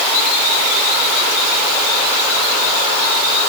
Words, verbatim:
(no speech)